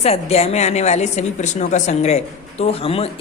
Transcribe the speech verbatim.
इस अध्याय में आने वाले सभी प्रश्नों का संग्रह तो हम